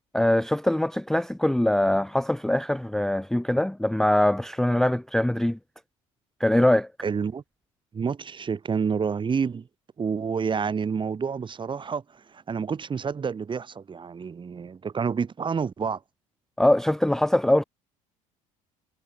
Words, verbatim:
آه، شفت الماتش الكلاسيكو اللي حصل في الاخر آه، فيه كده لما برشلونة لعبت ريال مدريد. كان ايه رأيك؟ الم- الماتش كان رهيب. ويعني الموضوع بصراحة أنا ما كنتش مصدق اللي بيحصل، يعني ده كانوا بيطحنوا في بعض. اه، شفت اللي حصل في الاول.